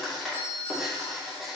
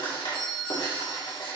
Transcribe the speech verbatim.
(no speech)